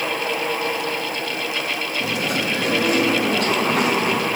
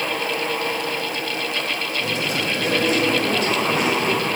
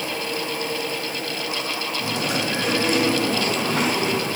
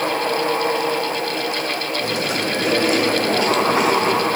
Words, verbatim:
(no speech)